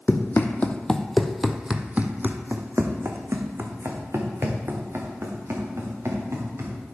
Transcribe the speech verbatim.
(no speech)